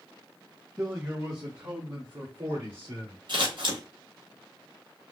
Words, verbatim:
Killing her was atonement for forty sins.